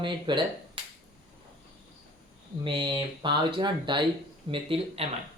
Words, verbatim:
mate වල මේ පාවිච්චි කරන ඩයි මෙතිල් ඇමයිඩ්